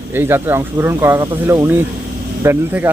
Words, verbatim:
এই যাত্রায় অংশগ্রহণ করার কথা ছিল। উনি ব্যান্ডেল থেকে